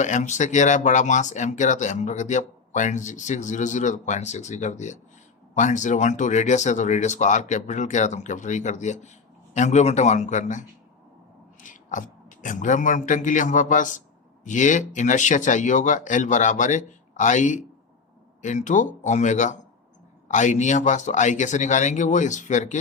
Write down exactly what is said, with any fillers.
M से कह रहा है बड़ा मास, एम कह रहा है तो एम रख दिया, पॉइंट सिक्स जीरो जीरो तो पॉइंट सिक्स ही कर दिया, point zero one two radius है तो रेडियस को आर कैपिटल कह रहा था, हम कैपिटल ही कर दिया। एंगुलर मोमेंटम मालूम करना है। अब एंगुलर मोमेंटम के लिए हमारे पास ये इनर्शिया चाहिए होगा, एल बराबर है आई इंटू ओमेगा, आई नहीं है पास तो आई कैसे निकालेंगे, वो स्फीयर के